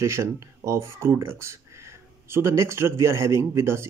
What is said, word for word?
concentration of crude drugs. So the next drug we are having with us